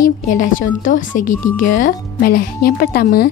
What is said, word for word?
ialah contoh segitiga. Baiklah, yang pertama